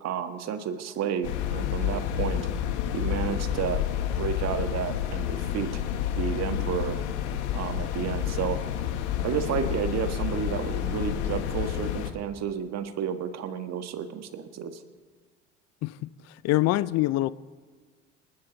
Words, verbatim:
um, essentially a slave. And from that point, he managed to break out of that and defeat the emperor um, at the end. So I just like the idea of somebody that was in really dreadful circumstances, eventually overcoming those circumstances. It reminds me a little